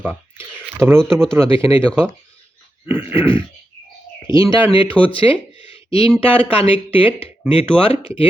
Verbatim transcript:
তো আমরা উত্তরপত্রটা দেখে নেই। দেখো, ইন্টারনেট হচ্ছে ইন্টারকানেক্টেড নেটওয়ার্ক